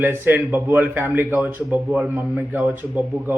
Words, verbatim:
blessed Babbu వాళ్ళ ఫ్యామిలీకి కావచ్చు, బబ్బు వాళ్ళ మమ్మీకి కావచ్చు, బబ్బు